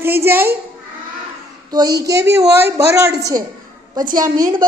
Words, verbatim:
થઈ જાય? તો એ કેવી હોય? બરડ છે. પછી આ મીણ